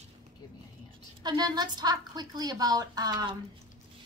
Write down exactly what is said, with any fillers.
Give me a hand. And then let's talk quickly about um,